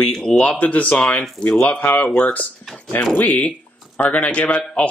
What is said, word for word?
We love the design, we love how it works, and we are going to give it a